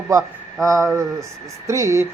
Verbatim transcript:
ಒಬ್ಬ ಸ್ತ್ರೀ